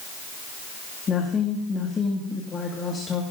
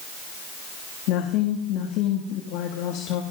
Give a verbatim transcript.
Nothing, nothing, replied Rostov.